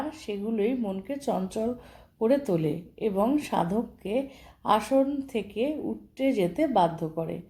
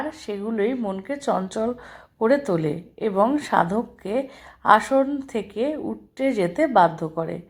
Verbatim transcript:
সেগুলোই মনকে চঞ্চল করে তোলে এবং সাধককে আসন থেকে উঠে যেতে বাধ্য করে।